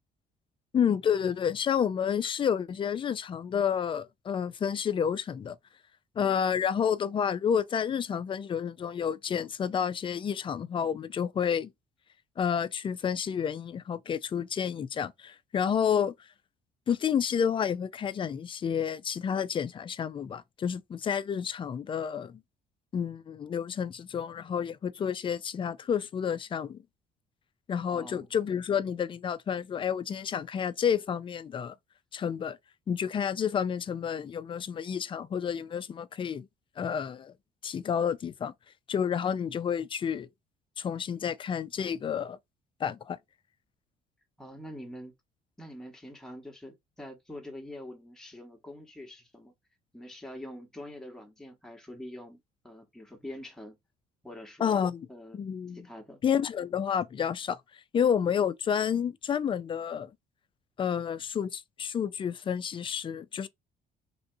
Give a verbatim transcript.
嗯，对对对，像我们是有一些日常的呃分析流程的，呃，然后的话，如果在日常分析流程中有检测到一些异常的话，我们就会呃去分析原因，然后给出建议这样。然后不定期的话，也会开展一些其他的检查项目吧，就是不在日常的嗯流程之中，然后也会做一些其他特殊的项目。然后就哦，就比如说你的领导突然说，哎，我今天想看一下这方面的成本，你去看一下这方面成本有没有什么异常，或者有没有什么可以呃提高的地方，就然后你就会去重新再看这个板块。好，那你们那你们平常就是在做这个业务，你们使用的工具是什么？你们是要用专业的软件，还是说利用呃，比如说编程，或者说嗯呃其嗯，他的？编程的话比较少，因为我们有专专门的呃数据数据分析师，就是。